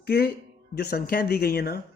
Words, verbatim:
कि जो संख्याएं दी गई है ना